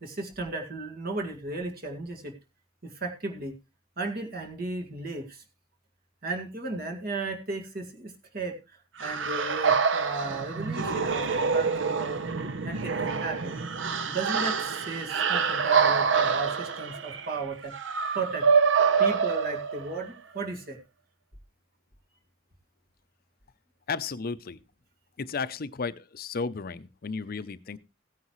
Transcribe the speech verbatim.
the system that l- nobody really challenges it effectively until Andy leaves. And even then, uh, it takes his escape and the re- uh, revelation of the cultural anti-compatible. Doesn't it say something kind of like uh, how systems of power can protect people like the warden? What do you say? Absolutely. It's actually quite sobering when you really think